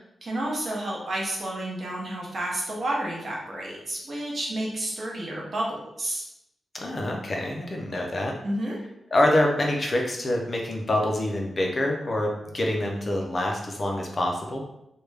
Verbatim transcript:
can also help by slowing down how fast the water evaporates, which makes sturdier bubbles. Ah, okay. I didn't know that. hmm Are there any tricks to making bubbles even bigger or getting them to last as long as possible?